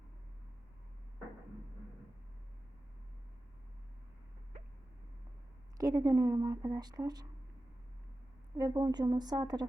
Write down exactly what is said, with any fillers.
Geri dönüyorum arkadaşlar. Ve boncuğumun sağ tarafı